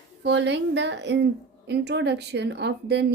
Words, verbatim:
Following the in- introduction of the